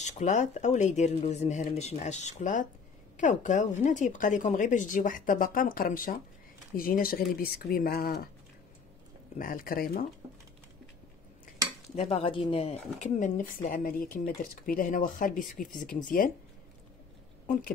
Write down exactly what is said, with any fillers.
الشوكولات اولا يدير اللوز مهرمش مع الشوكولات كاوكاو. هنا تيبقى لكم غير باش تجي واحد الطبقه مقرمشه، يجيناش غير البسكوي مع مع الكريمه. دابا غادي نكمل نفس العمليه كما درت قبيله. هنا واخا البسكوي فزك مزيان ونكمل